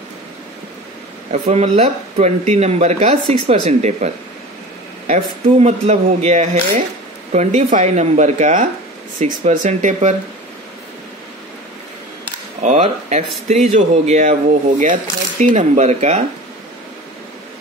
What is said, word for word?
F one मतलब twenty number का six percent taper. F two मतलब हो गया है ट्वेंटी फाइव नंबर का सिक्स परसेंट टेपर। और एफ थ्री जो हो गया वो हो गया थर्टी नंबर का